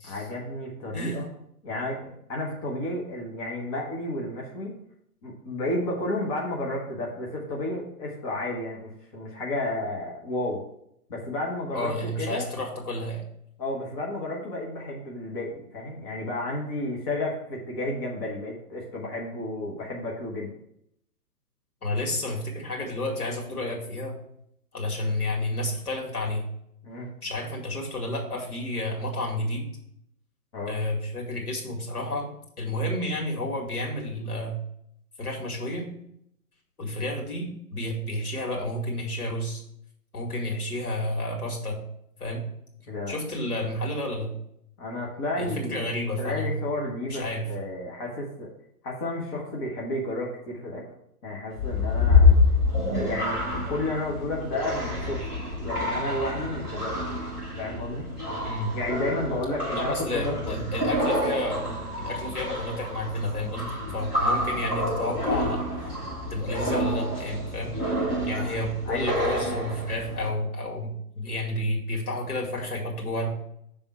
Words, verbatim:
عجبني بطريقة، يعني أنا في الطبيعي ال- يعني المقلي والمشوي م- بقيت باكلهم بعد ما جربت ده، بس في الطبيعي قشطة عادي يعني، مش مش حاجة واو. بس بعد ما اه جربته يعني مش عايز كده، تروح تاكلها يعني. اه بس بعد ما جربته بقيت بحب الباقي، فاهم يعني، بقى عندي شغف في اتجاه الجمبري، بقيت قشطة بحبه، بحب اكله جدا. انا لسه مفتكر حاجه دلوقتي عايز اخد رايك فيها، علشان يعني الناس اختلفت عليه. مم. مش عارف انت شفته ولا لا، في مطعم جديد اه. آه، مش فاكر اسمه بصراحه. المهم يعني هو بيعمل آه، فراخ مشويه، والفراخ دي بي- بيحشيها بقى، ممكن يحشيها رز، ممكن يحشيها باستا، فاهم؟ كده شفت المحل ده ولا لا؟ انا طلع هي لي فكره غريبه طلع لي فعلا. صور دي، مش بس عارف. آه، حاسس حاسس انا مش شخص بيحب يجرب كتير في الاكل، يعني حاسس ان انا يعني كل اللي انا قلته لك ده بالصدفة، لكن انا لوحدي مش هجرب، فاهم قصدي؟ مم. يعني دايما بقول لك ان لا انا اصل كنت ادخل. ال- الاكله فيها الاكله فيها مكونات احنا عارفينها، فاهم قصدي؟ فممكن يعني تتوقع تبقى لذيذه ولا لا، يعني فاهم؟ يعني هي بقول لك ايوه رز وفراخ، او او يعني بي- بيفتحوا كده الفرخه يحطوا جواها